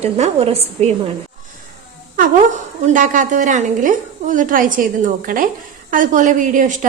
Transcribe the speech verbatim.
പറ്റുന്ന ഒരു റെസിപ്പിയുമാണ്. അപ്പോൾ ഉണ്ടാക്കാത്തവരാണെങ്കിൽ ഒന്ന് ട്രൈ ചെയ്ത് നോക്കണേ. അതുപോലെ വീഡിയോ ഇഷ്ടം